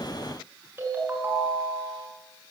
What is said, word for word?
(no speech)